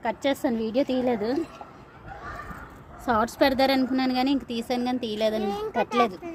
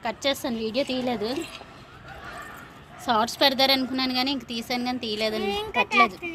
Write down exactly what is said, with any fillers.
Cut చేస్తాను, video తీయలేదు. Shorts పెడతారనుకున్నాను కానీ ఇంక తీసాను కానీ తీయలేదండి, కట్టలేదు.